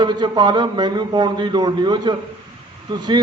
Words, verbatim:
ਵਿੱਚ ਪਾ ਲਿਓ, ਮੈਨੂੰ ਪਾਉਣ ਦੀ ਲੋੜ ਨਹੀਂ। ਉਹ 'ਚ ਤੁਸੀਂ